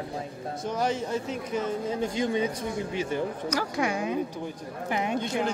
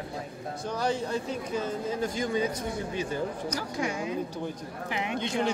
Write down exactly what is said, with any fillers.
So I, I think uh, in a few minutes we will be there. Just, okay. Uh, we need to wait. Thank Usually you.